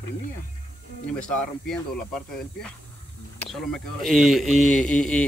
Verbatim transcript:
comprimía y me estaba rompiendo la parte del pie. Solo me quedó la y, y, y,